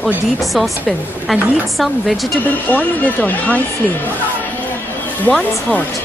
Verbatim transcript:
or deep saucepan and heat some vegetable oil in it on high flame. Once hot,